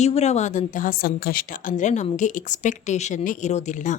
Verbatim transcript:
ತೀವ್ರವಾದಂತಹ ಸಂಕಷ್ಟ ಅಂದರೆ ನಮಗೆ ಎಕ್ಸ್ಪೆಕ್ಟೇಷನ್ನೇ ಇರೋದಿಲ್ಲ.